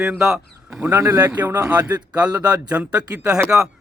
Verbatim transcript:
ਦੇਣ ਦਾ ਉਹਨਾਂ ਨੇ ਲੈ ਕੇ ਆਉਣਾ ਅੱਜ ਕੱਲ੍ਹ ਦਾ ਜਨਤਕ ਕੀਤਾ ਹੈਗਾ।